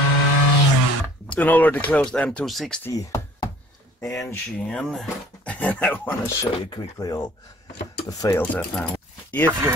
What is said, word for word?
An already closed M two sixty engine, and I want to show you quickly all the fails I found. If you